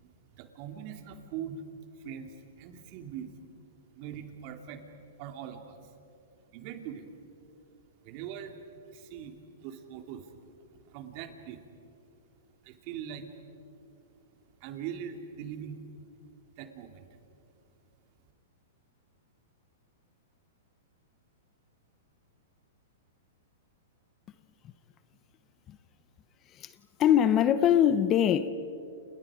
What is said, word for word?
The combination of food, friends, and the sea breeze made it perfect for all of us. Even today, whenever I see those photos from that trip, I feel like I'm really reliving that moment. A memorable day